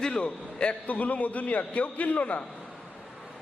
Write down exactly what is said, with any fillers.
দিল, একটুগুলো মধু নিয়ে কেউ কিনলো না।